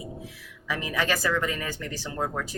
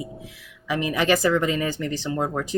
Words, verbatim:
I mean, I guess everybody knows maybe some World War Two